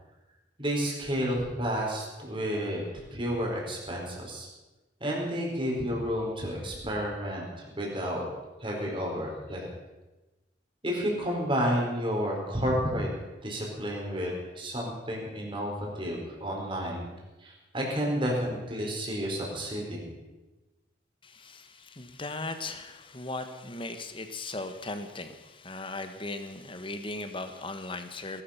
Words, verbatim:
They scale fast with fewer expenses, and they give you room to experiment without heavy overplay. If you combine your corporate discipline with something innovative online, I can definitely see you succeeding. That's what makes it so tempting. Uh, I've been reading about online services